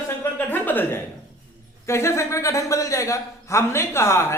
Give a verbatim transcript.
संक्रमण का ढंग बदल जाएगा। कैसे संक्रमण का ढंग बदल जाएगा? हमने कहा है